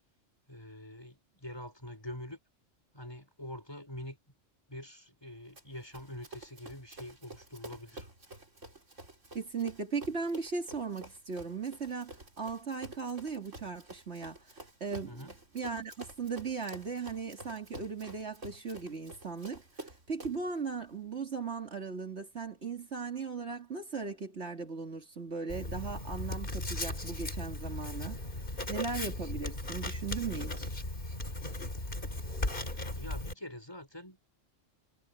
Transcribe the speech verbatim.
e, yer altına gömülüp hani orada minik bir e, yaşam ünitesi gibi bir şey oluşturulabilir. Kesinlikle. Peki ben bir şey sormak istiyorum. Mesela altı ay kaldı ya bu çarpışmaya. Ee, Hı hı. Yani aslında bir yerde hani sanki ölüme de yaklaşıyor gibi insanlık. Peki bu anlar, bu zaman aralığında sen insani olarak nasıl hareketlerde bulunursun böyle daha anlam katacak bu geçen zamana? Neler yapabilirsin? Düşündün mü hiç? Ya bir kere zaten